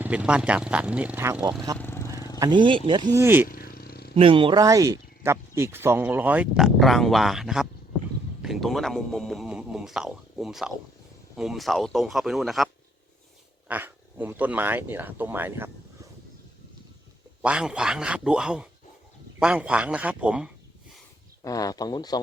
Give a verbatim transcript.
เป็นบ้านจัดสรรนี่ทางออกครับอันนี้เนื้อที่หนึ่งไร่กับอีกสองร้อยตารางวานะครับถึงตรงนู้นนะมุมมุมมุมมุมมุมเสามุมเสามุมเสาตรงเข้าไปนู่นนะครับอ่ะมุมต้นไม้นี่นะต้นไม้นี่ครับกว้างขวางนะครับดูเอากว้างขวางนะครับผมอ่าฝั่งนู้นสอง